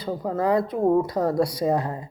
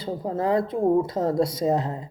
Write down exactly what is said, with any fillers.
ਸੁਪਨਾ ਝੂਠ ਦੱਸਿਆ ਹੈ।